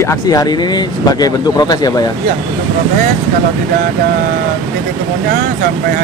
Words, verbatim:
Aksi hari ini sebagai bentuk protes ya Pak ya? Iya, bentuk protes. Kalau tidak ada titik temunya sampai